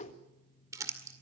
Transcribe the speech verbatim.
(no speech)